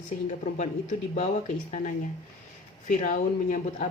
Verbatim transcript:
sehingga perempuan itu dibawa ke istananya. Firaun menyambut